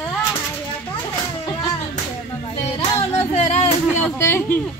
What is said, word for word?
¿Será o no será? Decía usted.